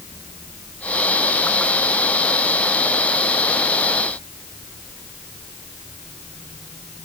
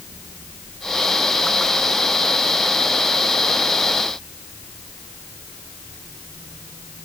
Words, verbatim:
(no speech)